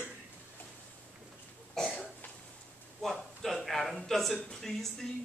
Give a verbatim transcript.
What, does, Adam, does it please thee?